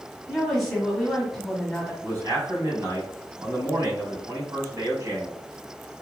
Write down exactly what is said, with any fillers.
No, I say, well, we want to one another. It was after midnight on the morning of the twenty-first day of January.